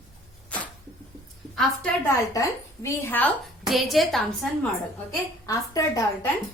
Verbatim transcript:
After Dalton, we have J J Thomson model. Okay. After Dalton,